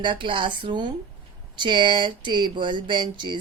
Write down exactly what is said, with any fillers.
The classroom, chair, table, benches,